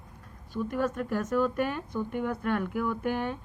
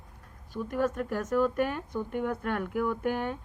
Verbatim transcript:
सूती वस्त्र कैसे होते हैं? सूती वस्त्र हल्के होते हैं,